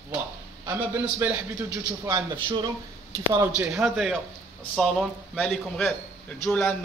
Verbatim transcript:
فوالا. اما بالنسبه الى حبيتو تجوا تشوفوا عندنا في الشوروم كيف راهو جاي هذايا الصالون، ما عليكم غير تجوا لعندنا